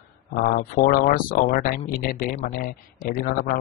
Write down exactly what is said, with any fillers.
four hours overtime in a day, mane edinot apnar